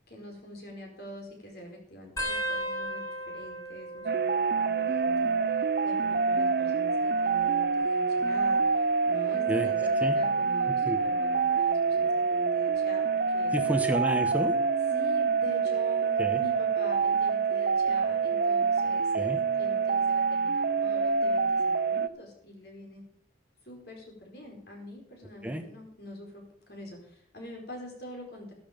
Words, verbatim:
que nos funcione a todos y que sea efectiva en todos. Todos somos muy diferentes, funcionamos muy diferente. De pronto las personas que tienen T D A H A, no, está ¿Qué? ¿Qué? diagnosticado como súper bueno para las personas que tienen T D A H A porque ¿Y funciona eso? sí, de hecho, ¿Qué? mi papá, él tiene T D A H A, entonces ¿Qué? él, él utiliza la técnica Pomodoro de veinticinco minutos y le viene súper, súper bien. A mí personalmente ¿Qué? no, no sufro con eso. A mí me pasa es todo lo contrario.